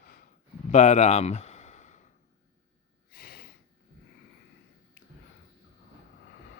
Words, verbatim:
But um,